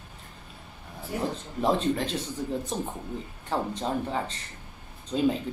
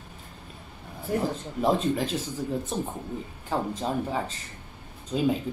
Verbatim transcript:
老老久了就是这个重口味，看我们家人都爱吃，所以每个